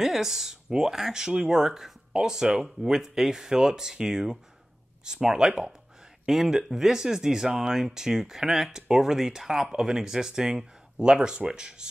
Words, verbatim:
This will actually work also with a Philips Hue smart light bulb. And this is designed to connect over the top of an existing lever switch.